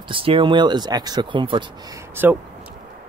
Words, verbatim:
the steering wheel is extra comfort. So